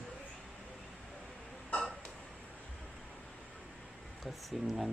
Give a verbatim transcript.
Kasi nga